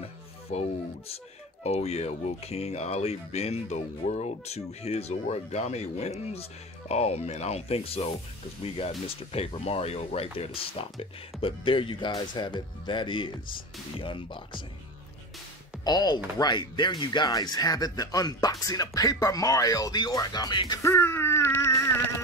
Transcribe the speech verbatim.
folds. Oh yeah, will King Ali bend the world to his origami whims? Oh man, I don't think so, because we got Mister Paper Mario right there to stop it. But there you guys have it. That is the unboxing. All right, there you guys have it. The unboxing of Paper Mario, the Origami King.